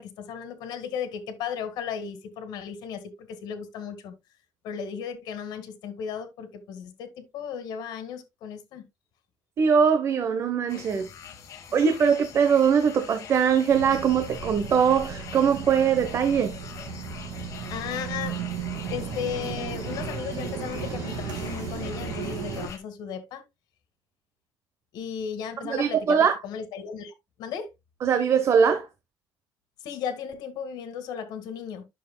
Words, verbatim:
que estás hablando con él, dije de que qué padre, ojalá y sí formalicen y así, porque sí le gusta mucho. Pero le dije de que no manches, ten cuidado porque pues este tipo lleva años con esta. Sí, obvio, no manches. Oye, pero qué pedo, ¿dónde te topaste a Ángela? ¿Cómo te contó? ¿Cómo fue? Detalles. Ah, este, unos amigos ya empezaron de que apuntaron con ella, entonces de que vamos a su depa. Y ya empezaron a platicar de cómo le está yendo. ¿Mande? O sea, ¿vive sola? Sí, ya tiene tiempo viviendo sola con su niño.